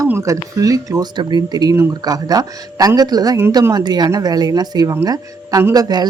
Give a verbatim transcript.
உங்களுக்கு அது fully closed அப்படின்னு தெரியணுங்கிறதுக்காக தான் தங்கத்தில் தான் இந்த மாதிரியான வேலையெல்லாம் செய்வாங்க. தங்க வேலை